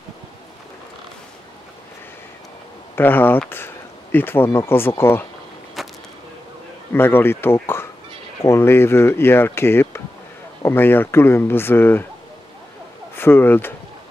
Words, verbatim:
Tehát itt vannak azok a megalitokon lévő jelkép, amellyel különböző föld